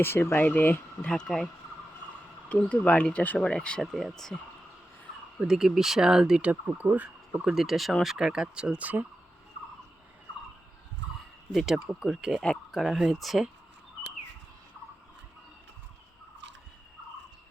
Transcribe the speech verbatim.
দেশের বাইরে ঢাকায়, কিন্তু বাড়িটা সবার একসাথে আছে। ওদিকে বিশাল দুইটা পুকুর, পুকুর দুইটা সংস্কার কাজ চলছে। দুইটা পুকুরকে এক করা হয়েছে।